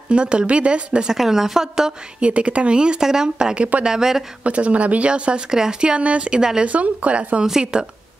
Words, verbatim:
No te olvides de sacar una foto y etiquetarme en Instagram para que pueda ver vuestras maravillosas creaciones y darles un corazoncito.